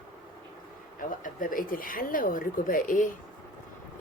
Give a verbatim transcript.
اوقف بقى بقيه الحله واوريكم بقى ايه